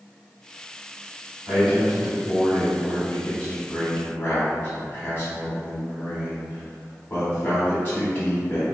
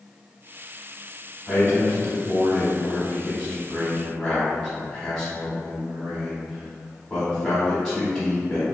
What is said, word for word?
I attempted to board a fortification bridge and raft, passing over the moraine, but found it too deep and